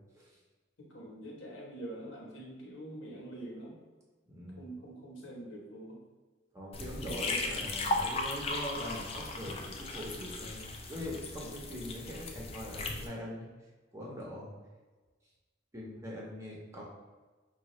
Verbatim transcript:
Còn với trẻ bây giờ nó làm phim kiểu mì ăn liền lắm, ừ. không không không xem được luôn á. Không, cái Ấn Độ nó nó làm tốt được cái sự với không cái phim những cái anh này anh của Ấn Độ, phim này anh nghe cọc